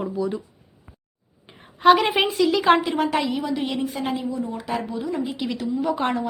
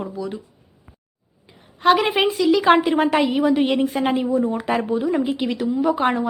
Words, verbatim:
ನೋಡಬಹುದು. ಹಾಗೇನೆ ಫ್ರೆಂಡ್ಸ್, ಇಲ್ಲಿ ಕಾಣ್ತಿರುವಂತಹ ಈ ಒಂದು ಇಯರಿಂಗ್ಸ್ ಅನ್ನ ನೀವು ನೋಡ್ತಾ ಇರಬಹುದು. ನಮಗೆ ಕಿವಿ ತುಂಬಾ ಕಾಣುವ